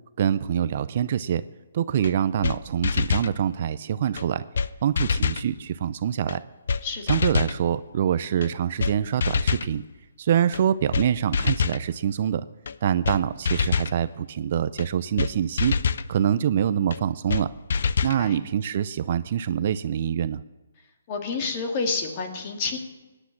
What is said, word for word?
跟朋友聊天，这些都可以让大脑从紧张的状态切换出来，帮助情绪去放松下来。是的，相对来说，如果是长时间刷短视频，虽然说表面上看起来是轻松的，但大脑其实还在不停地接收新的信息，可能就没有那么放松了。那你平时喜欢听什么类型的音乐呢？我平时会喜欢听轻